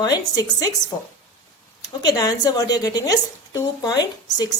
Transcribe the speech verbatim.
point six six four. Okay, the answer what you are getting is two point six